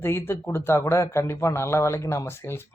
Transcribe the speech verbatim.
இது கொடுத்தா கூட கண்டிப்பாக நல்ல விலைக்கு நம்ம சேல்ஸ்